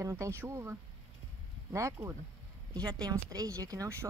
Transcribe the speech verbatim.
Não tem chuva, né, Cudo? E já tem uns três dias que não chove.